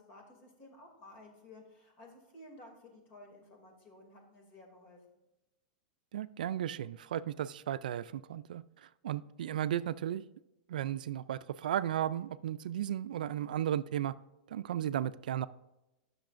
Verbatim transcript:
Wartesystem auch mal einführen. Also vielen Dank für die tollen Informationen, hat mir sehr geholfen. Ja, gern geschehen. Freut mich, dass ich weiterhelfen konnte. Und wie immer gilt natürlich, wenn Sie noch weitere Fragen haben, ob nun zu diesem oder einem anderen Thema, dann kommen Sie damit gerne